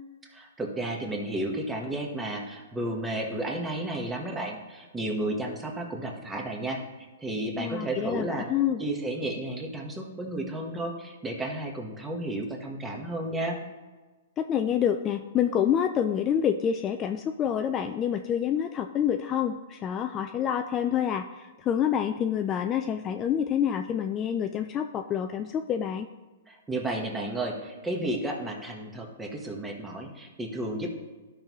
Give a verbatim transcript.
Thực ra thì mình hiểu cái cảm giác mà vừa mệt vừa áy náy này lắm đó bạn. Nhiều người chăm sóc á cũng gặp phải bạn nha. Thì bạn có Wow, thể vậy thử hả là bạn? chia sẻ nhẹ nhàng cái cảm xúc với người thân thôi, để cả hai cùng thấu hiểu và thông cảm hơn nha. Cách này nghe được nè, mình cũng á, từng nghĩ đến việc chia sẻ cảm xúc rồi đó bạn, nhưng mà chưa dám nói thật với người thân, sợ họ sẽ lo thêm thôi à. Thường á bạn thì người bệnh á, sẽ phản ứng như thế nào khi mà nghe người chăm sóc bộc lộ cảm xúc vậy bạn? Như vậy nè bạn ơi, cái việc á mà thành thật về cái sự mệt mỏi thì thường giúp